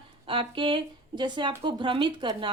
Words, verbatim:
आपके जैसे आपको भ्रमित करना